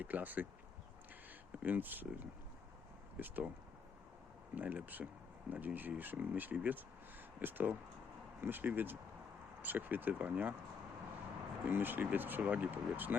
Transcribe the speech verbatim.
klasy, więc jest to najlepszy na dzień dzisiejszy myśliwiec. Jest to myśliwiec przechwytywania, myśliwiec przewagi powietrznej.